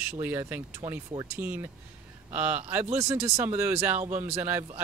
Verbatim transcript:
Actually, I think twenty fourteen. Uh, I've listened to some of those albums, and I've